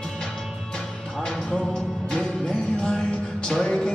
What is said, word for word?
Hardcore, get daylight, so they can